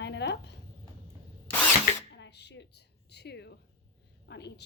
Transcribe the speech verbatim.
line it up, and I shoot two on each